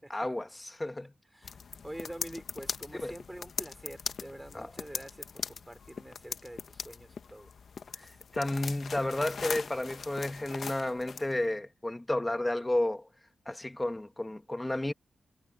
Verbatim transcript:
Aguas. Oye, Dominic, pues como Dime. siempre un placer, de verdad, ah. muchas gracias por compartirme acerca de tus sueños y todo. Tan, la verdad es que para mí fue genuinamente bonito hablar de algo así con, con, con un amigo.